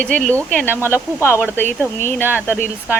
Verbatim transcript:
जे लुक आहे ना मला खूप आवडतं. इथं मी ना आता रील्स काढ